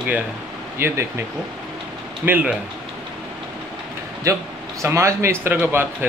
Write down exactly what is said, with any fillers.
गया है, ये देखने को मिल रहा है। जब समाज में इस तरह का बात